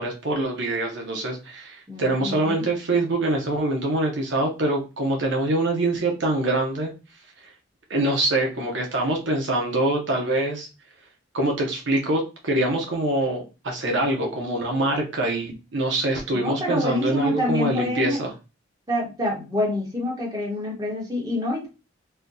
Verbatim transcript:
pues por los videos. Entonces, tenemos solamente Facebook en ese momento monetizado, pero como tenemos ya una audiencia tan grande, eh, no sé, como que estábamos pensando tal vez, como te explico, queríamos como hacer algo, como una marca y no sé, No, estuvimos pero pensando en buenísimo, algo como también de pueden, limpieza. está, está buenísimo que creen una empresa así y no,